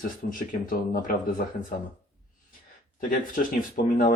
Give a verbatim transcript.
ze Stuńczykiem, to naprawdę zachęcamy. Tak jak wcześniej wspominałem,